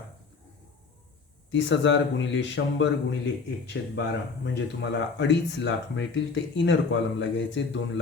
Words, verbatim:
तीस हजार गुणिले शंभर गुणिले एक छेद बारा म्हणजे तुम्हाला अडीच लाख मिळतील. ते इनर कॉलमला घ्यायचे, दोन लाख